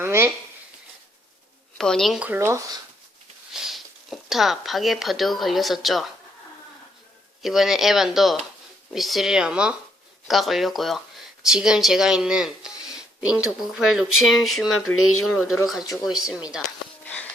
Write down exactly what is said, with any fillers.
다음에 버닝클로 옥타 파괴파도 걸렸었죠. 이번엔 에반도 미스리라머가 걸렸고요. 지금 제가 있는 윙 독폭발 녹취 슈마 블레이징 로드를 가지고 있습니다.